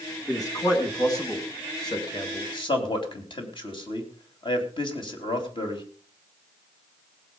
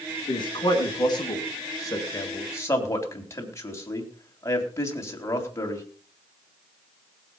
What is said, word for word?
"It is quite impossible," said Campbell, somewhat contemptuously. "I have business at Rothbury."